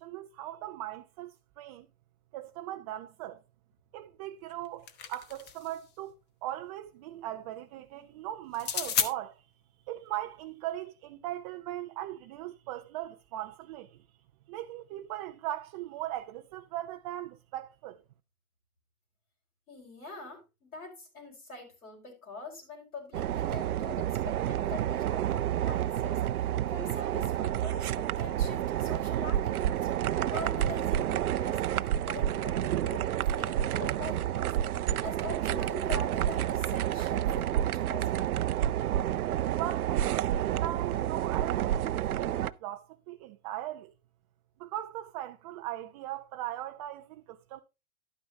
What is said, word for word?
is how the mindsets train customer themselves. If they grow a customer to always being validated no matter what, it might encourage entitlement and reduce personal responsibility, making people interaction more aggressive rather than respectful. Yeah, that's insightful because when public begin to expect unconditional compliances from service workers, it can shift social attitudes, normalizing unreasonable behavior and treating politeness as optional rather than essential for optimism. Well, at the same time, though, I don't disagree with the philosophy entirely because the central idea prioritizing customer